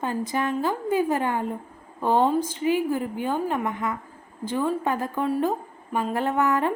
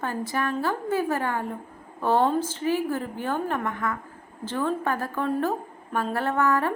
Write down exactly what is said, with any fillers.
పంచాంగం వివరాలు. ఓం శ్రీ గురుభ్యో నమః. జూన్ పదకొండు మంగళవారం,